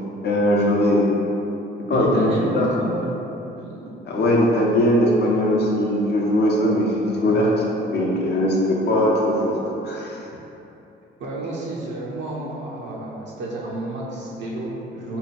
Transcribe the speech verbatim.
Eh, Rodrigo. ¿Qué pasa? ¿Tenés jugaste? Ah, bueno, también español sí, je jouais ça, mais j'ai découvert que, que c'était pas trop fort. Ouais, moi aussi, je- moi, moi, euh, c'est-à-dire à Winmax, Elo, je